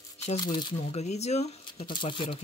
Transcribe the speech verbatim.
Сейчас будет много видео, так как, во-первых,